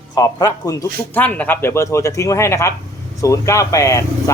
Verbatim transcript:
ขอบพระคุณทุกๆท่านนะครับเดี๋ยวเบอร์โทรจะทิ้งไว้ให้นะครับศูนย์ เก้า แปด